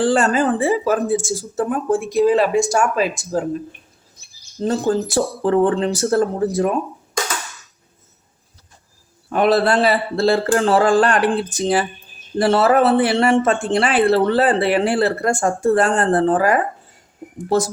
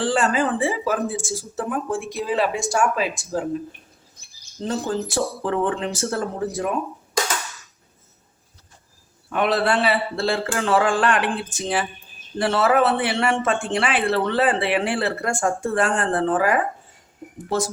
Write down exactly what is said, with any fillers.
எல்லாமே வந்து குறைஞ்சிருச்சு, சுத்தமாக கொதிக்கவே இல்லை, அப்படியே ஸ்டாப் ஆகிடுச்சு பாருங்கள். இன்னும் கொஞ்சம் ஒரு ஒரு நிமிஷத்தில் முடிஞ்சிடும். அவ்வளோதாங்க, இதில் இருக்கிற நுரெல்லாம் அடங்கிடுச்சுங்க. இந்த நுரை வந்து என்னன்னு பார்த்தீங்கன்னா, இதில் உள்ள இந்த எண்ணெயில் இருக்கிற சத்து தாங்க அந்த நுரை. பொசு